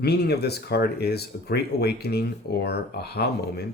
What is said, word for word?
Meaning of this card is a great awakening or aha moment.